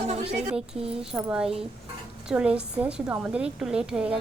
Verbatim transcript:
এসে দেখি সবাই চলে এসছে, শুধু আমাদের একটু লেট হয়ে